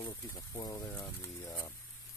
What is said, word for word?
little piece of foil there on the uh,